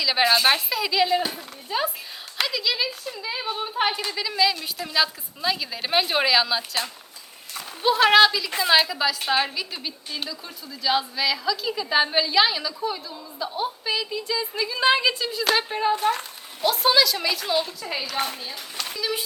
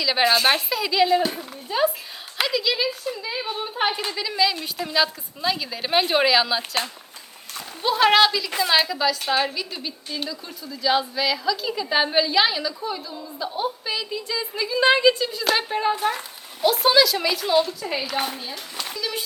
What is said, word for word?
ile beraber size hediyeler hazırlayacağız. Hadi gelin şimdi babamı takip edelim ve müştemilat kısmına gidelim. Önce orayı anlatacağım. Bu harabilikten arkadaşlar video bittiğinde kurtulacağız ve hakikaten böyle yan yana koyduğumuzda oh be diyeceğiz. Ne günler geçirmişiz hep beraber. O son aşama için oldukça heyecanlıyım. Şimdi